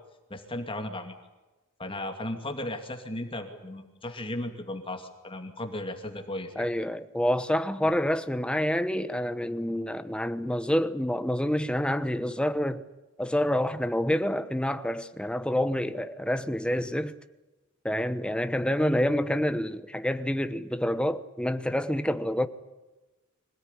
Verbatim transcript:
بستمتع وانا بعملها. فانا فانا مقدر احساس ان انت لما بتروحش الجيم بتبقى متعصب، فانا مقدر الاحساس ده كويس يعني. ايوه ايوه، هو الصراحه حوار الرسم معايا يعني انا من مع ما ظن ما ما اظنش ان انا عندي ذره ذره واحده موهبه في اني اعرف ارسم. يعني انا طول عمري رسمي زي الزفت، فاهم؟ يعني انا كان دايما ايام ما كان الحاجات دي بال- بدرجات، ماده الرسم دي كانت بدرجات.